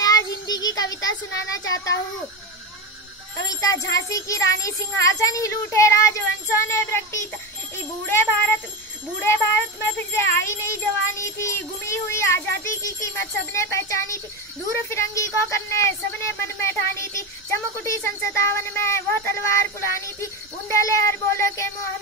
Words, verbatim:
आज हिंदी की कविता सुनाना चाहता हूँ। कविता झांसी की रानी सिंहासन ही लूटे राजवंशों ने प्रकटित। बूढ़े भारत बूढ़े भारत में फिर से आई नई जवानी थी। गुमी हुई आजादी की कीमत सबने पहचानी थी। दूर फिरंगी को करने सबने मन में ठानी थी। चमक उठी संसदावन में वह तलवार कुलानी थी। बुंदेले हर बोले के मुँह